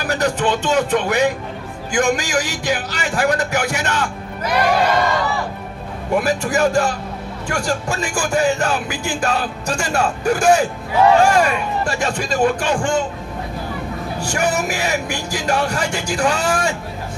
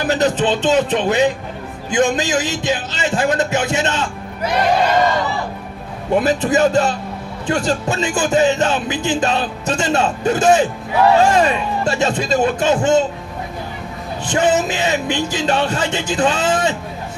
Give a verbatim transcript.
他们的所作所为有没有一点爱台湾的表现啊？没有。我们主要的就是不能够再让民进党执政了，对不对？对。大家随着我高呼：消灭民进党汉奸集团！